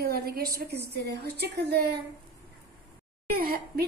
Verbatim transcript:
Videolarda görüşmek üzere. Hoşça kalın. Bir, bir